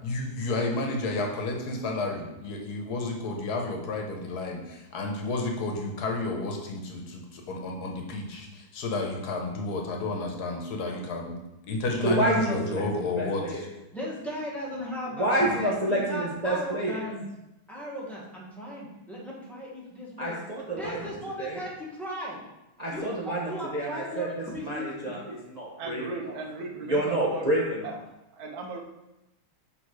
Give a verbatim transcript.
you you are a manager, you are collecting salary, you, you what's it called, you have your pride on the line, and what's it called, you carry your worst team to, to, to on, on, on the pitch so that you can do what? I don't understand. So that you can intentionally do your job or what? This guy doesn't have. Why is he not selecting his best players? Arrogance. I'm trying. Let them try it if this. I saw the lineup today. This is not the time to try. I saw the lineup today and I said this manager is not brave enough. You're not brave enough. And I'm a